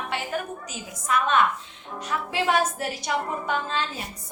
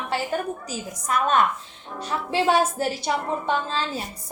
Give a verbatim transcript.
sampai terbukti bersalah. Hak bebas dari campur tangan yang